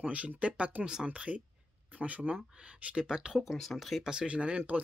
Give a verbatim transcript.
je n'étais pas concentrée. Franchement, je n'étais pas trop concentrée parce que je n'avais même pas